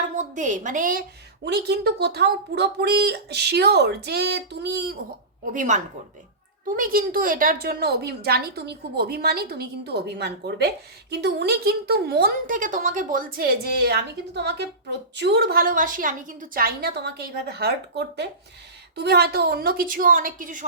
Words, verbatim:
মধ্যে, মানে উনি কিন্তু কোথাও পুরোপুরি শিওর যে তুমি অভিমান করবে, তুমি কিন্তু এটার জন্য অভি জানি তুমি খুব অভিমানী, তুমি কিন্তু অভিমান করবে, কিন্তু উনি কিন্তু মন থেকে তোমাকে বলছে যে আমি কিন্তু তোমাকে প্রচুর ভালোবাসি, আমি কিন্তু চাই না তোমাকে এইভাবে হার্ট করতে। তুমি হয়তো অন্য কিছু অনেক কিছু